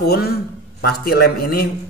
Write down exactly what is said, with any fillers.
pun pasti lem ini